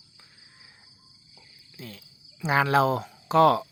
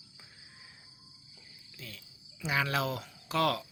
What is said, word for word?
นี่งานเราก็